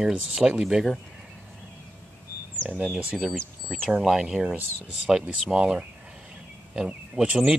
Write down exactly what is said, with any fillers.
Here is slightly bigger, and then you'll see the re return line here is, is slightly smaller. And what you'll need